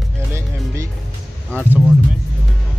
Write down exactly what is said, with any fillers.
L A M B आठ सौ वाट में।